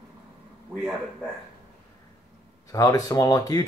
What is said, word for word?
We haven't met. So how does someone like you